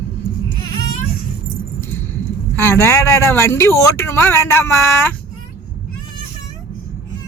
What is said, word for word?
அடாடா, வண்டி ஓட்டணுமா வேண்டாமா?